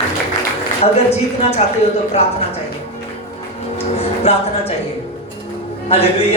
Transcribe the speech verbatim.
अगर जीतना चाहते हो तो प्रार्थना चाहिए, प्रार्थना चाहिए। हालेलुया।